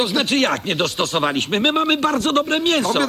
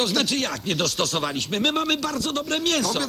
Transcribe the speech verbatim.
To znaczy jak nie dostosowaliśmy? My mamy bardzo dobre mięso.